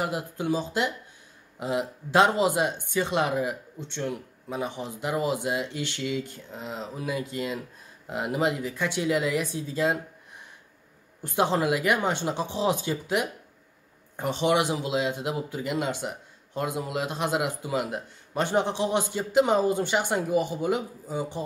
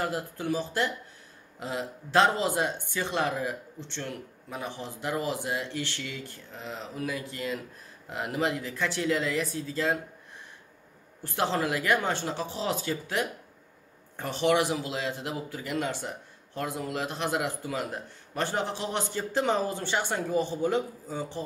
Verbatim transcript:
tutilmoqda. Darvoza sexlari uchun mana hozir darvoza, eshik, undan keyin nima deydi, kachelyalar yasaydigan ustaxonalarga mana shunaqa qog'oz kelibdi. Xorazm viloyatida bo'lib turgan narsa. Xorazm viloyati Hazorasp tumanida. Mana shunaqa qog'oz kelibdi. Men o'zim shaxsan guvohi bo'lib